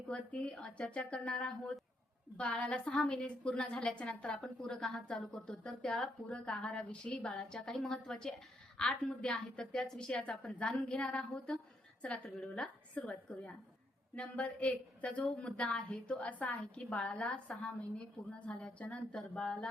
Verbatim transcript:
वरती चर्चा करणार आहोत। बाळाला सहा महिने पूर्ण झाल्याच्या नंतर आपण पूरक आहार चालू करतो, तर त्या पूरक आहाराविषयी बाळाच्या काही महत्त्वाचे आठ मुद्दे आहेत, तर त्याच विषयाचा आपण जाणून घेणार आहोत। चला तर व्हिडिओला सुरुवात करूया। नंबर एक चा जो मुद्दा आहे तो असा आहे की बाळाला सहा महिने पूर्ण झाल्याच्या नंतर बाळाला